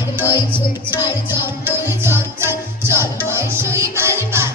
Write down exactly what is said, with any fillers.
ছুট ছাড় চম্পল চঞ্চল চল ময় সই